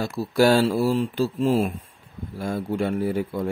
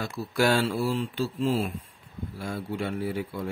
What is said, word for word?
Lakukan untukmu, lagu dan lirik oleh